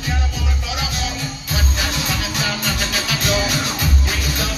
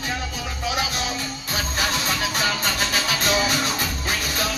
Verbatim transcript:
(no speech)